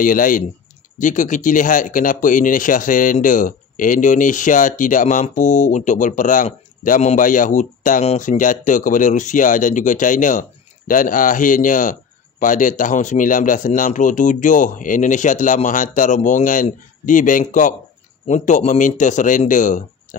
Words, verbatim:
lain. Jika kita lihat kenapa Indonesia surrender, Indonesia tidak mampu untuk berperang dan membayar hutang senjata kepada Rusia dan juga China. Dan akhirnya pada tahun seribu sembilan ratus enam puluh tujuh, Indonesia telah menghantar rombongan di Bangkok untuk meminta surrender.